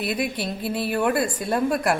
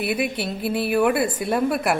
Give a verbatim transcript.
சிறு கிங்கினியோடு சிலம்பு கல